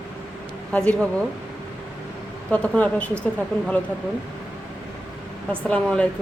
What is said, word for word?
হাজির হব। ততক্ষণ আপনারা সুস্থ থাকুন, ভালো থাকুন। আসসালামু আলাইকুম।